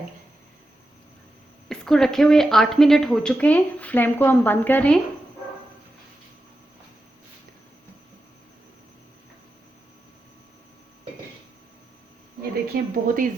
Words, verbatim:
इसको रखे हुए आठ मिनट हो चुके हैं। फ्लेम को हम बंद कर रहे हैं। ये देखिए बहुत ही